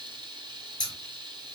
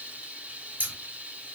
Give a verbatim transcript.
(no speech)